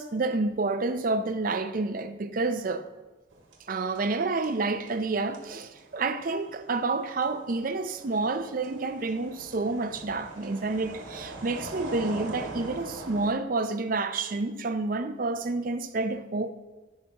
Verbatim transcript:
the importance of the light in life because uh, uh, whenever I light a diya, I think about how even a small flame can remove so much darkness, and it makes me believe that even a small positive action from one person can spread hope